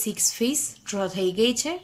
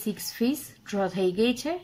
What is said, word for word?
Six fish draw થઈ ગઈ છે.